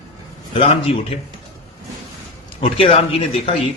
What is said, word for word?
राम जी उठे, उठ के राम जी ने देखा ये